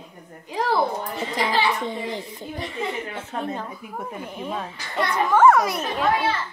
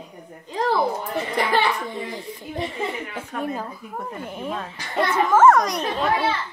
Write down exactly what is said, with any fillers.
Ew. It's actually me. If you know, it's a mommy.